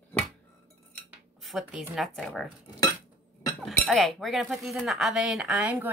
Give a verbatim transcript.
flip these nuts over. Okay, we're going to put these in the oven. I'm going